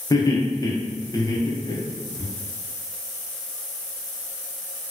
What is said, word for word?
Hehehehe